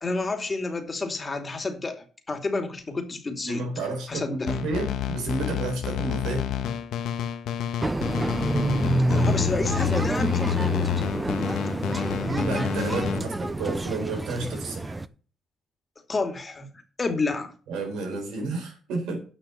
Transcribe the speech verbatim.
انا ما اعرفش ايه النبات ده، بس هصدقك، هعتبر ما كنتش ما كنتش ليه بتصيد. ما بتعرفش تاكل هصدقك. ملوخية؟ بذمتك ما بتعرفش تاكل ملوخية؟ اه بس رئيس احمد يعني يبقى انت غير ما بتعرفش ما بتعرفش تفصل. قمح ابلع. يا ابن الذين